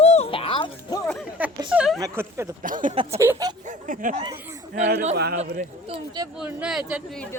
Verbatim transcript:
मैं खुद पे दुखता हूँ। अरे बाप रे तुमचे पूर्ण याच्यात व्हिडिओ